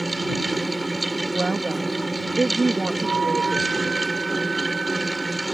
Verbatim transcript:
Well, well, if you want to play it this way.